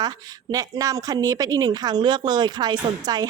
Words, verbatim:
แนะนำคันนี้เป็นอีกหนึ่งทางเลือกเลยใครสนใจ